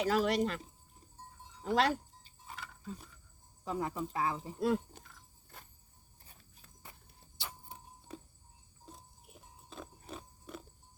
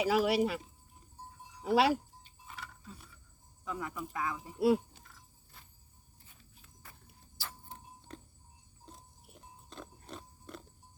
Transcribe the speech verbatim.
น้องเว้นค่ะน้องวันต้มหน้าต้มตาใช่อืม